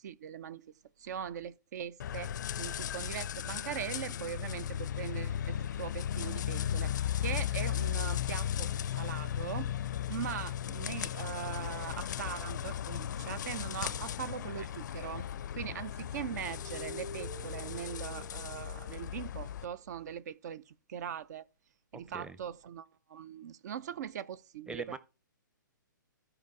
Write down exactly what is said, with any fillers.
sì, delle manifestazioni, delle feste in cui con diverse bancarelle poi ovviamente puoi prendere il tuo piattino di pesole, che è un piatto salato, ma nei, uh, a Taranto tendono a farlo con lo zucchero, quindi anziché immergere le petole nel, uh, nel vin cotto sono delle petole zuccherate, e di Ok. fatto sono, um, non so come sia E possibile. le